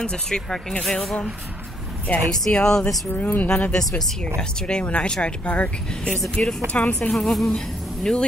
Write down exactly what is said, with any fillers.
Tons of street parking available. Yeah, you see all of this room. None of this was here yesterday when I tried to park. There's a beautiful Thompson home, newly